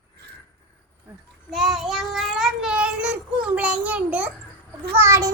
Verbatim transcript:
ഞങ്ങളുടെ മേളിൽ കുമ്പളങ്ങ ഉണ്ട്.